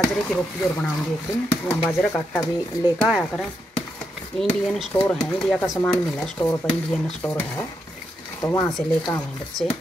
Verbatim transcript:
बाजरे की रोटी और बनाऊंगी एक दिन। यहाँ बाजरा का आटा भी लेकर आया करें, इंडियन स्टोर है, इंडिया का सामान मिला है स्टोर पर, इंडियन स्टोर है तो वहाँ से लेकर आए बच्चे।